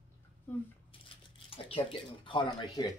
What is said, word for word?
I kept getting caught on right here.